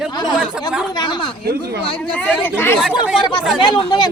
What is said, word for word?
எங்க ஊருக்கு வேணுமா? எங்க ஊருக்கு